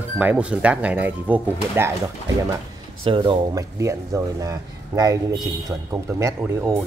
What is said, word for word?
Máy một Xuân Cát ngày nay thì vô cùng hiện đại rồi anh em ạ. Sơ đồ mạch điện rồi là ngay như chỉnh chuẩn công tơ mét audio